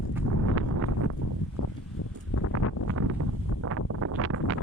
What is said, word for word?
(no speech)